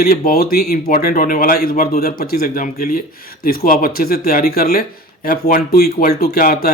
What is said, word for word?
के लिए बहुत ही इंपॉर्टेंट होने वाला है इस बार दो हज़ार पच्चीस एग्जाम के लिए, तो इसको आप अच्छे से तैयारी कर ले। F one two equal to क्या आता है